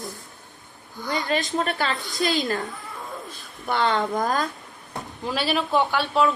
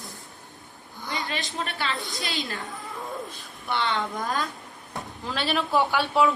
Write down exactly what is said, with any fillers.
রেশমোটা কাটছেই না বাবা, মনে হয় যেন ককাল পর